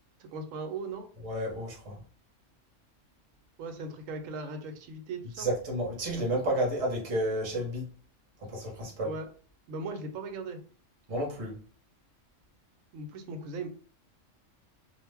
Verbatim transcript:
Ça commence par un O, non? Ouais, O, je crois. Ouais, c'est un truc avec la radioactivité et tout ça. Exactement. Tu sais que je l'ai même pas regardé avec euh, Shelby, en personnage principal. Ouais. Bah moi, je l'ai pas regardé. Moi non plus. En plus, mon cousin, il-